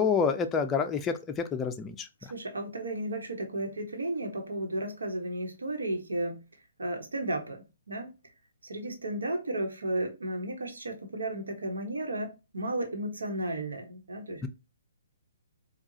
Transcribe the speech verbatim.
то это гора эффект эффекта гораздо меньше, да. Слушай, а вот тогда небольшое такое ответвление по поводу рассказывания историй, э, э, стендапы, да. Среди стендаперов, э, м мне кажется, щас популярна такая манера малоэмоциональная, да, то есть